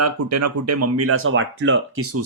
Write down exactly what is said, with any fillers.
कुठे ना कुठे मम्मीला असं वाटलं की